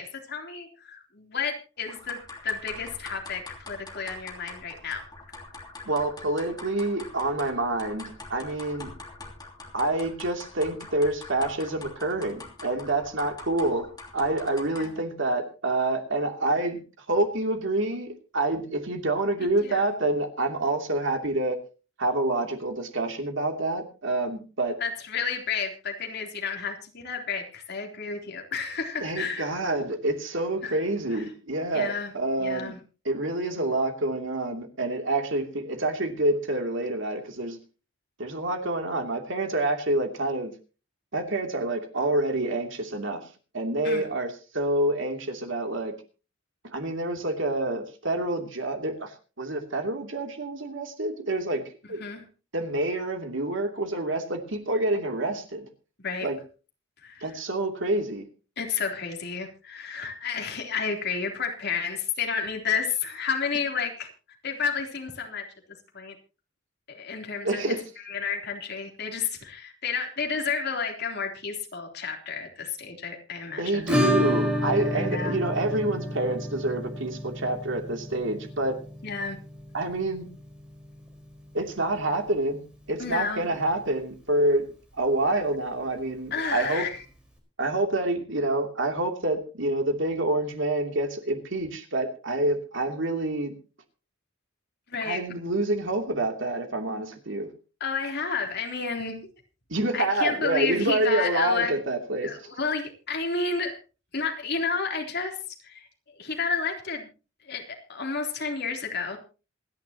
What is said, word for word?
So tell me, what is the, the biggest topic politically on your mind right now? Well, politically on my mind, I mean, I just think there's fascism occurring, and that's not cool. I, I really think that, uh, and I hope you agree. I, if you don't agree with that, then I'm also happy to have a logical discussion about that. Um, but that's really brave, but good news, you don't have to be that brave, because I agree with you. Thank God. It's so crazy. Yeah. Yeah, um, yeah. It really is a lot going on, and it actually, it's actually good to relate about it, because there's There's a lot going on. My parents are actually like kind of, my parents are like already anxious enough, and they are so anxious about like, I mean, there was like a federal judge, was it a federal judge that was arrested? There's like, mm-hmm. the mayor of Newark was arrested. Like, people are getting arrested. Right. Like, that's so crazy. It's so crazy. I, I agree. Your poor parents, they don't need this. How many, like, they've probably seen so much at this point in terms of history in our country. They just, they don't, they deserve a, like, a more peaceful chapter at this stage, I, I imagine. They do. I, and, you know, everyone's parents deserve a peaceful chapter at this stage, but, yeah. I mean, it's not happening. It's no. not going to happen for a while now. I mean, I hope, I hope that, he, you know, I hope that, you know, the big orange man gets impeached, but I, I'm really... Right. I'm losing hope about that, if I'm honest with you. Oh, I have. I mean, you have, I can't believe right. he got elected at that place. Well, I mean, not. You know, I just he got elected almost ten years ago,